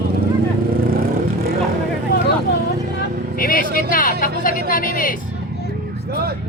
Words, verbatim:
Mimis, gitna. Takbo sa gitna, Mimis.